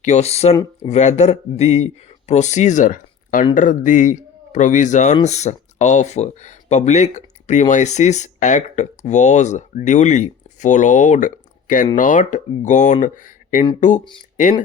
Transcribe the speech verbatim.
Question whether the procedure under the provisions of Public Premises Act was duly followed cannot gone into in